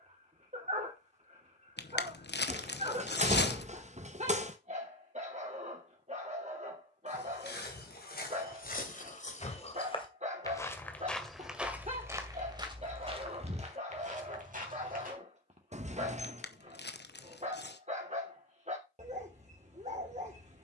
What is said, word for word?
(no speech)